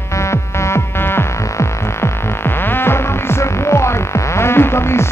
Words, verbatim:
Turn on me, say boy, and you look at me.